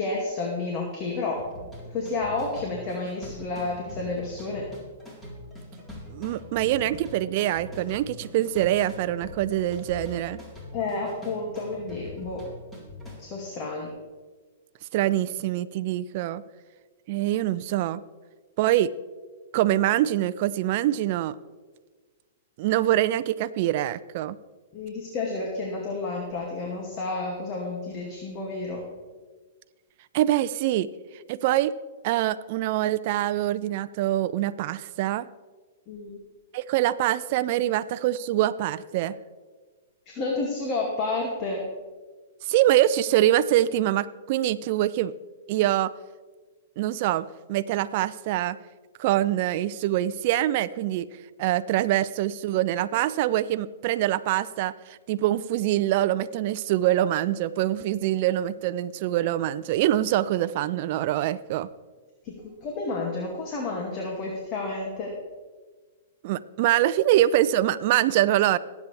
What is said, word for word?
chiesto almeno, ok, però così a occhio mettiamo i sulla pizza delle persone. Ma io neanche per idea, ecco, neanche ci penserei a fare una cosa del genere. Eh, appunto, quindi, boh, sono strani. Stranissimi, ti dico. E io non so. Poi, come mangino e così mangino, non vorrei neanche capire, ecco. Mi dispiace perché è nato là in pratica, non sa cosa vuol dire cibo vero. Eh beh, sì. E poi, eh, una volta avevo ordinato una pasta Mm. e quella pasta mi è arrivata col sugo a parte. Dato il sugo a parte. Sì, ma io ci sono rimasta del team, ma quindi tu vuoi che io, non so, metta la pasta con il sugo insieme, quindi eh, traverso il sugo nella pasta, vuoi che prendo la pasta tipo un fusillo, lo metto nel sugo e lo mangio, poi un fusillo e lo metto nel sugo e lo mangio. Io non so cosa fanno loro, ecco. Dico, come mangiano? Cosa mangiano poi effettivamente? Ma, ma alla fine io penso, ma mangiano loro?